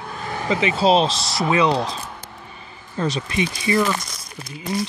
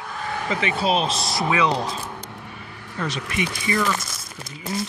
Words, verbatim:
what they call swill. There's a peek here of the